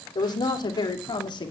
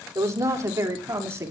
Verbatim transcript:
It was not a very promising